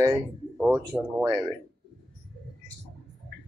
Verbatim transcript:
seis, ocho, nueve.